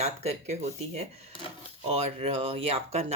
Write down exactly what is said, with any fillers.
याद करके होती है और ये आपका